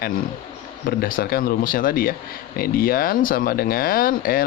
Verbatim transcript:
N berdasarkan rumusnya tadi ya. Median sama dengan L